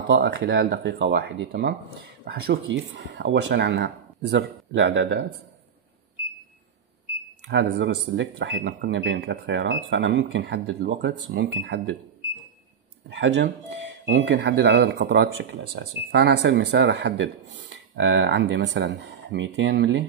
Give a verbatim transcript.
إعطاء خلال دقيقة واحدة. تمام، رح نشوف كيف. أول شيء عنا زر الإعدادات، هذا زر السلكت رح ينقلنا بين ثلاث خيارات، فأنا ممكن حدد الوقت، ممكن حدد الحجم، وممكن حدد عدد القطرات بشكل أساسي. فأنا على سبيل المثال رح حدد آه عندي مثلا مئتين ملي،